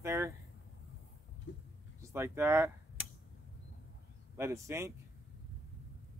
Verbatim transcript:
there, just like that. Let it sink.